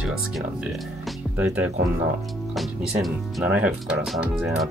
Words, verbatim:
が好きなんで、だいたいこんな感じ、にせんななひゃくからさんぜんあ